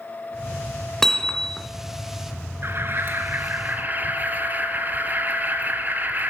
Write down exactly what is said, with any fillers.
(no speech)